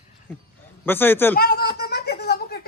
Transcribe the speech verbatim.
बस चल